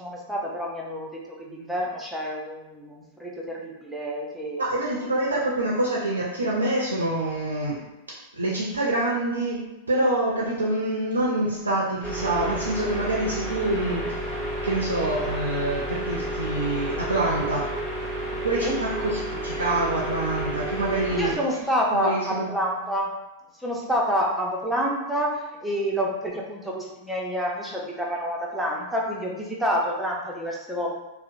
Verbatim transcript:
sono mai stata, però mi hanno detto che d'inverno c'è un, un freddo terribile Ma che... effettivamente proprio la cosa che mi attira a me sono le città grandi, però capito, n- non in stati pesati, nel senso che magari se tu, che ne so, eh, per dirti Atlanta, quelle città così, Chicago, Atlanta, che Io magari sono stata ad poi Atlanta, sono stata ad Atlanta e l'ho- perché appunto questi miei amici abitavano ad Atlanta, quindi ho visitato Atlanta diverse volte